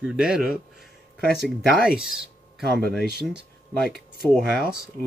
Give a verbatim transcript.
screw that up. Classic dice combinations like Full House,